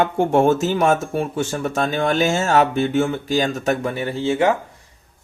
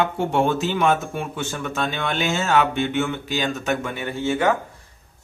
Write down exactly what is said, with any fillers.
आपको बहुत ही महत्वपूर्ण क्वेश्चन बताने वाले हैं, आप वीडियो के अंत तक बने रहिएगा।